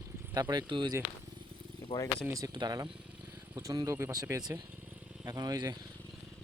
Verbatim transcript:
তারপরে একটু ওই যে বড়াই গাছের নিচে একটু দাঁড়ালাম, প্রচণ্ড পিপাসা পেয়েছে। এখন ওই যে